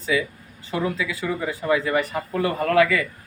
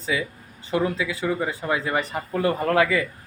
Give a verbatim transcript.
showroom থেকে শুরু করে সবাই যে ভাই শার্ট পরলেও ভালো লাগে,